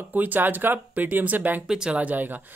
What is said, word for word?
कोई चार्ज का पेटीएम से बैंक पे चला जाएगा।